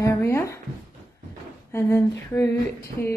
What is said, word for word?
area and then through to